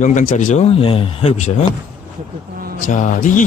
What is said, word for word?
명당짜리죠. 예, 해보세요. 자, 이